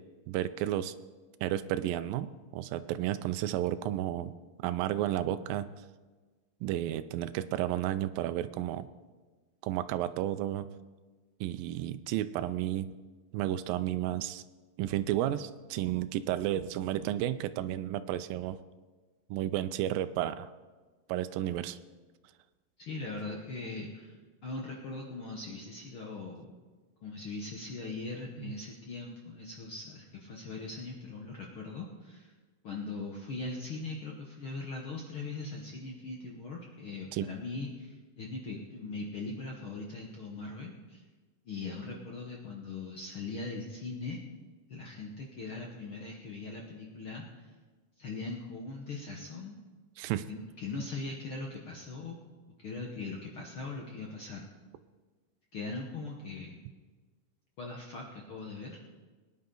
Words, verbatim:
ver que los héroes perdían, ¿no? O sea, terminas con ese sabor como amargo en la boca de tener que esperar un año para ver cómo, cómo acaba todo. Y sí, para mí me gustó a mí más Infinity Wars, sin quitarle su mérito en game, que también me pareció muy buen cierre para, para este universo. Sí, la verdad que aún recuerdo como si hubiese sido, como si hubiese sido ayer en ese tiempo, en esos, ah, que fue hace varios años, pero lo recuerdo. Cuando fui al cine, creo que fui a verla dos, tres veces al cine Infinity War, que para Sí, mí es mi, pe- mi película favorita de todo Marvel. Y aún recuerdo que cuando salía del cine, la gente que era la primera vez que veía la película salían con un desazón que, n- que no sabía qué era lo que pasó, o qué era que, lo que pasaba o lo que iba a pasar. Quedaron como que, what the fuck que acabo de ver.